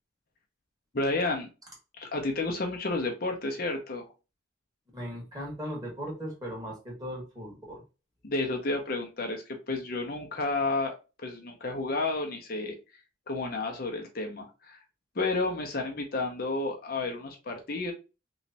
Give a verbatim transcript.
Brian, a ti te gustan mucho los deportes, ¿cierto? Me encantan los deportes, pero más que todo el fútbol. De eso te iba a preguntar, es que pues yo nunca, pues nunca he jugado ni sé como nada sobre el tema, pero me están invitando a ver unos partidos